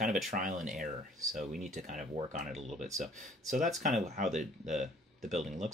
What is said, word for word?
kind of a trial and error. So we need to kind of work on it a little bit. So so that's kind of how the the, the building looks.